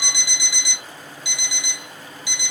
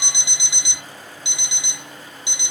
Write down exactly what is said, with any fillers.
(no speech)